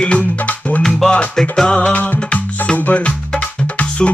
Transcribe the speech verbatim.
உன் வார்த்தைத்தான் சுபர்